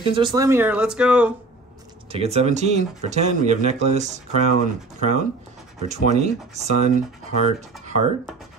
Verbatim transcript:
Chickens are slimmier, let's go. Ticket seventeen, for ten, we have necklace, crown, crown. For twenty, sun, heart, heart.